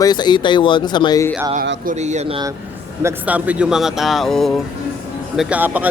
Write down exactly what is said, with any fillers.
Sa Itaewon, sa may uh, Korea na nag-stampede yung mga tao, nagkaapakan